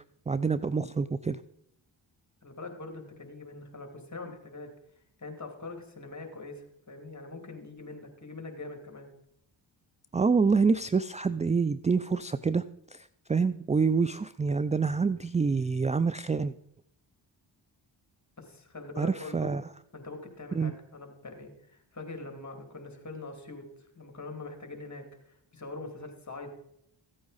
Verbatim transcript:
وبعدين ابقى مخرج وكده. خلي بالك برضه انت كان يجي منك، خلي بالك والسينما محتاجاك. يعني انت افكارك السينمائيه كويسه فاهمني، يعني ممكن يجي منك يجي منك جامد كمان. اه والله نفسي بس حد ايه يديني فرصة كده، فاهم، وي- ويشوفني. يعني ده انا عندي عامر خان، بس خلي بالك عارف. برضه آه، ما انت ممكن تعمل مم. حاجه. انا يعني فاكر لما كنا سافرنا اسيوط، لما كانوا هم محتاجين هناك بيصوروا مسلسلات الصعايده.